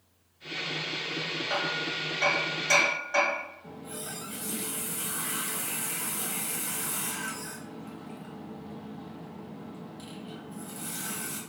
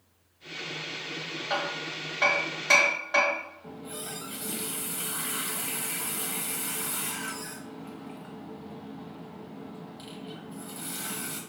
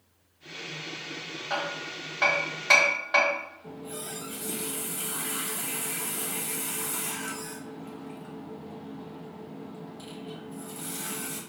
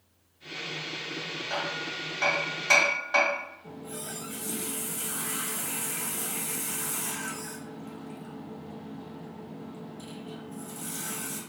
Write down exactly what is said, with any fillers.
(no speech)